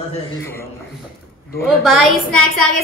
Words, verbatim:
ओ भाई स्नैक्स आ गए।